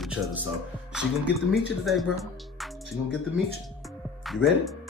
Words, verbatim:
each other. So she gonna get to meet you today, bro. She gonna get to meet you. You ready?